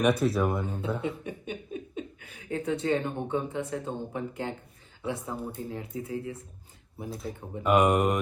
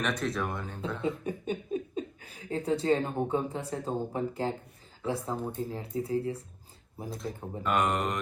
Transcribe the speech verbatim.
નથી જવાની બરાબર. એ તો જો એનો હુકમ થશે તો હું પણ ક્યાંક રસ્તા મોટી નેડતી થઈ જશે, મને કઈ ખબર નથી.